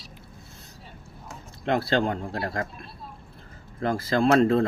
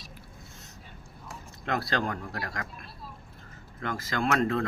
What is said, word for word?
ลองแซลมอนมันกันนะครับลองแซลมอนดู